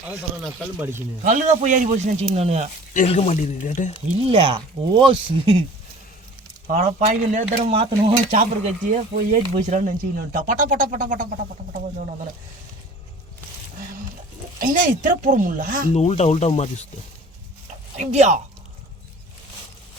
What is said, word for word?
அதான் நான் கல் மடிக்கணும். கல்லுதான் போய் ஏறி போச்சு நினச்சிங்க. எங்கே மாட்டிருக்கு கேட்டு இல்லை ஓசு படப்பாய்க்கு நேரத்தரம் மாற்றணும் சாப்பிட்ற கட்சியே போய் ஏறி போச்சுடான்னு நினச்சிக்கணும். பட்ட பட்ட பட்ட பட்ட பட்ட பட்ட பட்ட பட்ட அதில் என்ன இத்தனை போட முடியல. இந்த உள்டா உள்டா மாற்றி இப்படியா